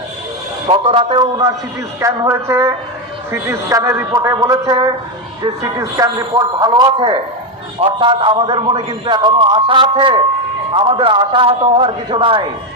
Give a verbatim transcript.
গত রাতেও ওনার CT scan হয়েছে, সিটি স্ক্যানের রিপোর্টে বলেছে যে সিটি স্ক্যান রিপোর্ট ভালো আছে, অর্থাৎ আমাদের মনে কিন্তু এখনো আশা আছে, আমাদের আশাহত হওয়ার কিছু নাই।